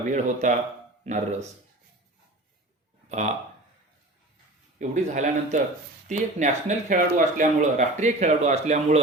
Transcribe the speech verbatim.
वेळ होता नारळरस. एवढी झाल्यानंतर ती एक नॅशनल खेळाडू असल्यामुळं, राष्ट्रीय खेळाडू असल्यामुळं